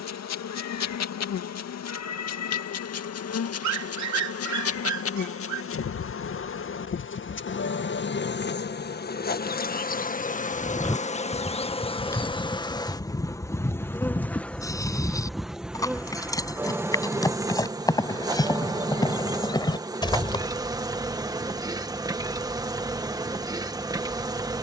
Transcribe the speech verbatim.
(no speech)